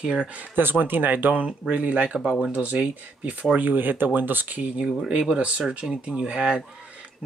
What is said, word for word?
here. That's one thing I don't really like about Windows eight. Before you hit the Windows key, you were able to search anything you had.